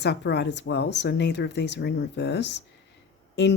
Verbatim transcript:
upright as well, so neither of these are in reverse. In